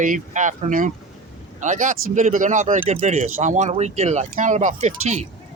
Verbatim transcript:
afternoon, and I got some videos, but they're not very good videos, so I want to re-get it. I counted about fifteen.